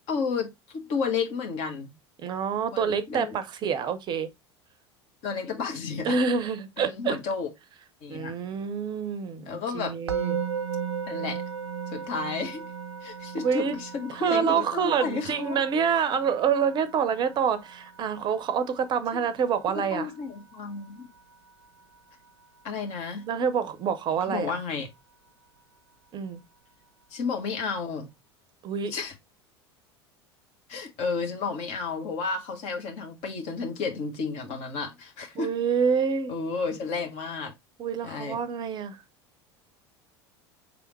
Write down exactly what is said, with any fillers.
เออ ต ตัวเล็กเหมือนกัน อ๋อ ตัวตัวเล็กแตเล่็ก ปากเสีย โอเค ตัวเล็กแต่ปาก เสีย อืม หัวโจก อย่างองีื้ค่ะ ม แลโ้อวก็เค แบบ นั่นแหละ สุดท้าย อุ๊ย ถูกฉัน เธอ เราเขินจริงนะเนี่ย เออ เออ แล้วไงต่อ แล้วไงต่อ? อา เขา เขาเอาตุ๊กตามาใหฉั้น แล้วเธอบอกว่าอะไรอะ? ใส่ความ อะไรนะ? แล้วเธอบอก บอกเขาว่าอะไรอะ? บอกว่าไง? อืม ฉันบอกไม่เอา อุ๊ย เออ ฉันบอกไม่เอา เพราะว่าเขาแซวฉันทั้งปีจนฉันเกลียดจริง ๆ อะตอนนั้นน่ะ อุ๊เออ ย ฉันแรงมาก อุ๊ย แล้ใวชเขาว่ ่าไงอะ?